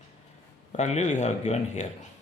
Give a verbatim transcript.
value we have given here.